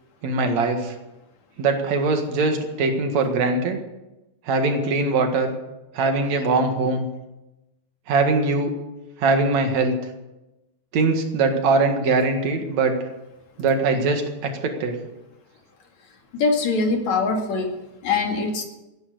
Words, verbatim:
in my life that I was just taking for granted. Having clean water, having a warm home, having you, having my health, things that aren't guaranteed but that I just expected. That's really powerful, and it's